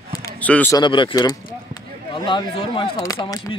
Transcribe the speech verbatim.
Sözü sana bırakıyorum. Vallahi abi zor maçtı. Halı saha maçı bir